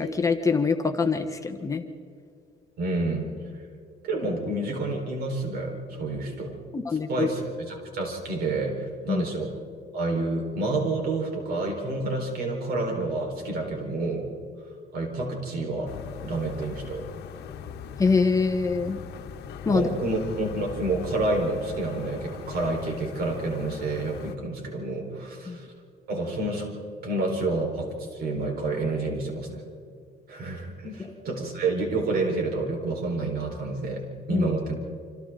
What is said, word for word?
嫌いっていうのもよくわかんないですけどね。うん。けども僕身近にいますね、そういう人。そうなんスパイですね。スめちゃくちゃ好きで、なんでしょう。ああいう麻婆豆腐とか、ああいう唐辛子系の辛いのは好きだけども、ああいうパクチーはダメっていう人。へえ。まあ、まあ僕も友達も辛いの好きなので、結構辛い系、激辛系のお店よく行くんですけども、なんかその友達はパクチー毎回 エヌジー にしてますね。ちょっとそれ横で見てるとよくわかんないなって感じで見守ってます。